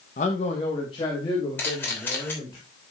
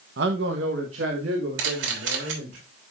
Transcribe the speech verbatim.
I'm going over to Chattanooga with them in the morning, and